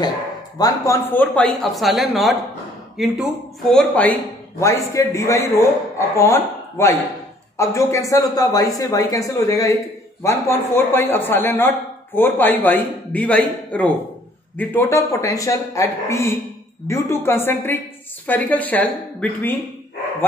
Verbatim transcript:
One upon four pi epsilon not into four pi Y के D Y rho upon Y. अब जो cancel होता है Y से वाई कैंसिल हो जाएगा एक, one upon four pi epsilon not four pi Y D Y row. The total potential at P due two concentric spherical shell between